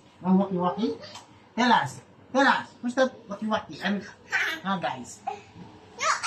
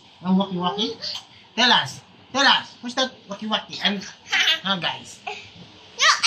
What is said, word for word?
Ang waki-waki? Tell us. Tell us. Who's that waki-waki? I'm... No, guys.